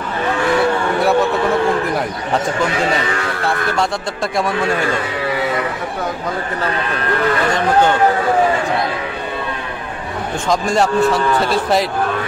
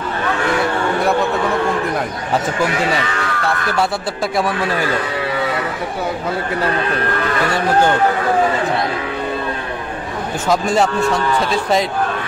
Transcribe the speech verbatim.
নিরাপত্তা কোনো কমতি নাই। আচ্ছা, কমতি নাই। আজকে বাজার দরটা কেমন মনে হলো? ভালো, কেনার মতো কেনার মতো। আচ্ছা, তো সব মিলে আপনি স্যাটিসফাইড?